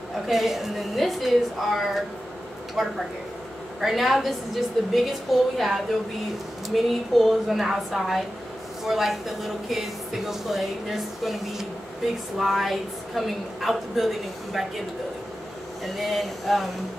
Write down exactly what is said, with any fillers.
Okay, and then this is our water park area. Right now, this is just the biggest pool we have. There will be mini pools on the outside for like the little kids to go play. There's going to be big slides coming out the building and coming back in the building. And then um,